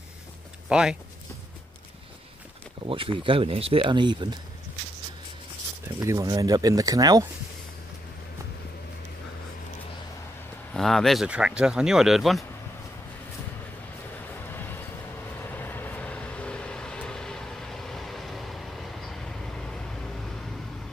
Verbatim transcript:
Bye. Gotta watch where you're going here, it's a bit uneven. Don't really want to end up in the canal. Ah, there's a tractor. I knew I'd heard one.